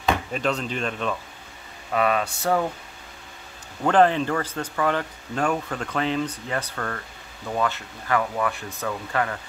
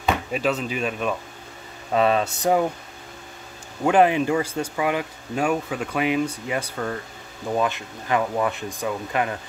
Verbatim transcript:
It doesn't do that at all. Uh, so, would I endorse this product? No, for the claims. Yes, for the wash, how it washes. So I'm kind of